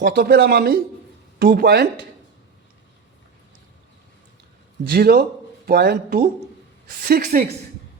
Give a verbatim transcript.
কত পেলাম আমি two point zero point two six six